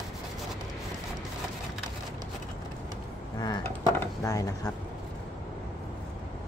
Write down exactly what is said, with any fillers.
อ่าได้แล้วครับ